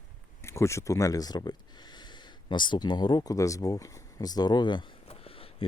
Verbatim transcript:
Хочу тунелі зробити. Наступного року, дасть Бог здоров'я.